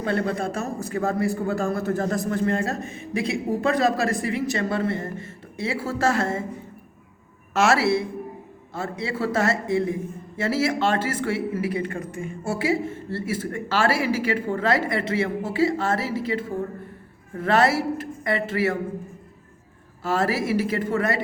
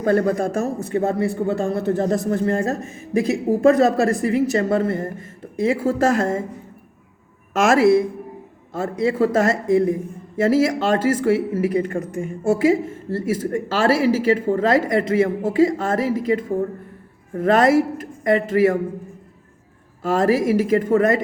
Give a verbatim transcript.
पहले बताता हूँ, उसके बाद में इसको बताऊंगा तो ज़्यादा समझ में आएगा। देखिए ऊपर जो आपका रिसीविंग चैम्बर में है तो एक होता है आर ए और एक होता है एल ए, यानी ये आर्टरीज को इंडिकेट करते हैं। ओके, इस R A indicate for right atrium. Okay, R A indicate for right atrium, R A indicate for right